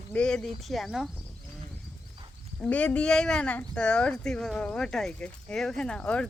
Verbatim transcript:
બે દી થયા નો બે દી આવ્યા ને તો અડધી વઢાઈ ગઈ એવું છે ને અડધી